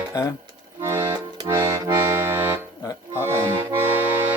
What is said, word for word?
E, E, A, M.